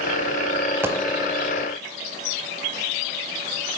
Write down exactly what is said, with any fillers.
(no speech)